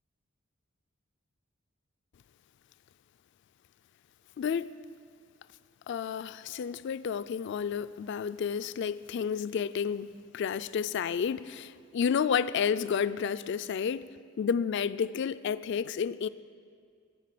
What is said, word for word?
But uh, since we're talking all about this, like things getting brushed aside, you know what else got brushed aside? The medical ethics in